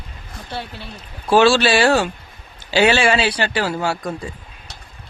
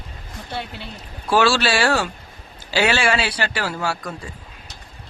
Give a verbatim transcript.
కోడిగుడ్లు వేయలే కానీ వేసినట్టే ఉంది మా అక్క అంతే.